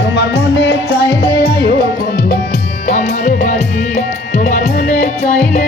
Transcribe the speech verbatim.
তোমার মনে চাইলে আয়ো বন্ধু আমার বাড়ি, তোমার মনে চাইলে